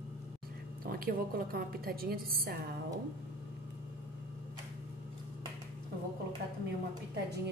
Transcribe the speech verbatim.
Então, aqui eu vou colocar uma pitadinha de sal. Eu vou colocar também uma pitadinha